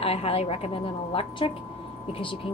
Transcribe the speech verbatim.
I highly recommend an electric because you can